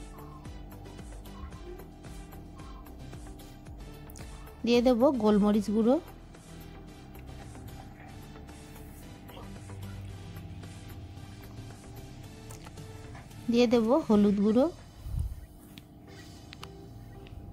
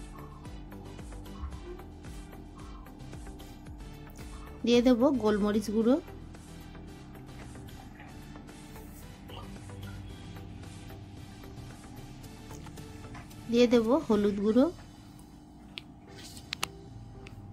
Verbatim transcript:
দিয়ে দেবো গোলমরিচ গুঁড়ো, দিয়ে দেবো হলুদ গুঁড়ো,